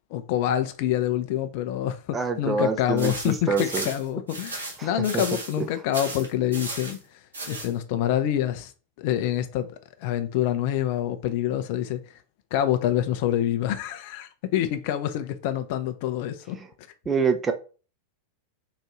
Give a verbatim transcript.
O Kowalski ya de último, pero Ah, nunca Kowalski es acabo, muy nunca chistoso. acabo. No, nunca, nunca acabo porque le dicen, este, nos tomará días eh, en esta aventura nueva o peligrosa. Dice, Cabo tal vez no sobreviva. Y Cabo es el que está notando todo eso. Pero